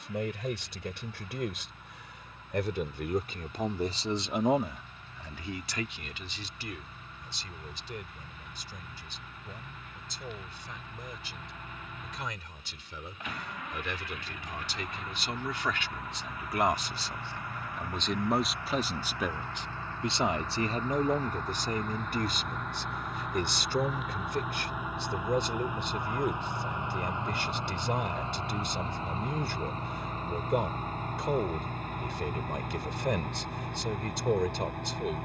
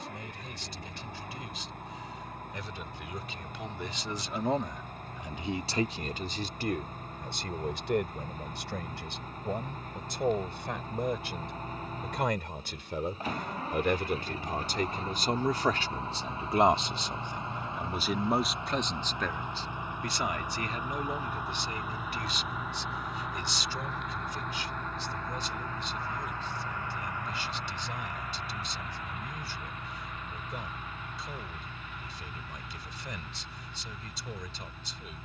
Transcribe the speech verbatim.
made haste to get introduced, evidently looking upon this as an honour, and he taking it as his due, as he always did when among strangers. One, a tall, fat merchant, a kind-hearted fellow, had evidently partaken of some refreshments and a glass or something, and was in most pleasant spirits. Besides, he had no longer the same inducements, his strong convictions, the resoluteness of youth, and the ambitious desire to do something unusual, were gone. Cold, he feared it might give offence, so he tore it up too.